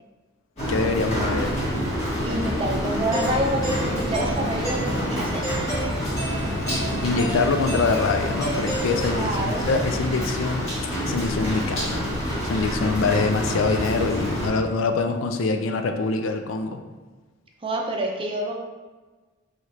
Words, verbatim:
¿Qué deberíamos hacer? Inyectarlo contra la rabia, ¿no? Pero es que esa inyección, esa, esa inyección, esa inyección es muy cara. Esa inyección vale demasiado dinero y no la, no la podemos conseguir aquí en la República del Congo. Joda, pero es que yo lo